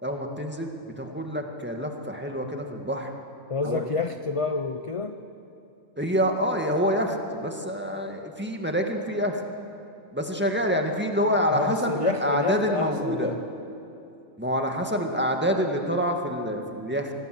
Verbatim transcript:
اول ما بتنزل بتاخد لك لفه حلوه كده في البحر. اول قصدك يخت بقى وكده؟ هي اه هي هو يخت بس، آه، في مراكب في يخت بس شغال يعني، في اللي هو على اه بس حسب اليخت الاعداد اليخت احسن الموجوده. طبعا. ما هو على حسب الاعداد اللي طالعه في ال- في اليخت.